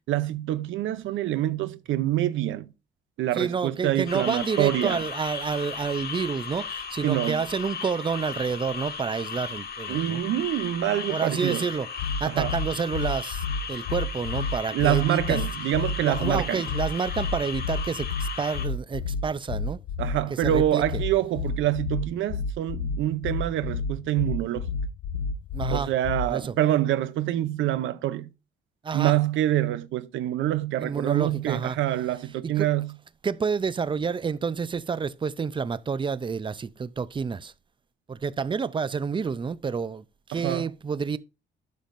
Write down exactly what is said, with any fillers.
Las citoquinas son elementos que median la sí, respuesta no, que, que no van directo al, al, al virus, ¿no? Sino sí, no. que hacen un cordón alrededor, ¿no? Para aislar el virus, ¿no? mm, mal, por así decirlo, atacando Ajá. células del cuerpo, ¿no? Para que las evites... marcan, digamos que las ah, marcan. Okay. Las marcan para evitar que se expar... esparza, ¿no? Ajá, que pero aquí ojo, porque las citoquinas son un tema de respuesta inmunológica. Ajá, o sea, eso. perdón, de respuesta inflamatoria. Ajá. Más que de respuesta inmunológica. Recordemos que ajá. Ajá, las citoquinas... ¿Qué, ¿Qué puede desarrollar entonces esta respuesta inflamatoria de las citoquinas? Porque también lo puede hacer un virus, ¿no? Pero ¿qué Ajá. podría